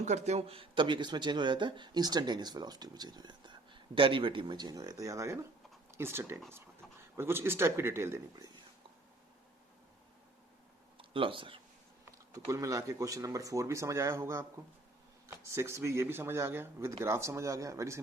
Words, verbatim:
करते हो तब ये किसमें चेंज हो जाता है, इंस्टेंटेनियस वेलोसिटी में चेंज हो जाता है, डेरिवेटिव में चेंज हो जाता है, याद आ गया ना, इंस्टेंटेनियस में। बस कुछ इस टाइप की डिटेल देनी पड़ेगी आपको। लो सर, तो कुल मिला के क्वेश्चन नंबर फोर भी समझ आया होगा आपको, सिक्स भी, ये भी समझ आ गया, विद ग्राफ समझ आ गया, वेरी सिंपल।